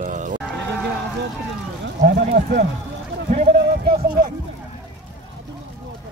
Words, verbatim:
Ada masuk. Kiri menang langkah